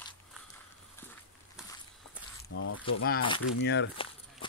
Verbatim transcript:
No, to má průměr